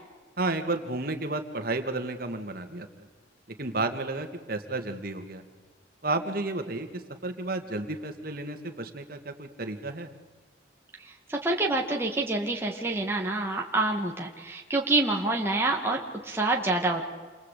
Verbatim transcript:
हाँ, एक बार घूमने के बाद पढ़ाई बदलने का मन बना लिया था, लेकिन बाद में लगा कि फैसला जल्दी हो गया। तो आप मुझे ये बताइए कि सफ़र के बाद जल्दी फैसले लेने से बचने का क्या कोई तरीका है? सफर के बाद तो देखिए जल्दी फैसले लेना ना आ- आम होता है क्योंकि माहौल नया और उत्साह ज्यादा होता है।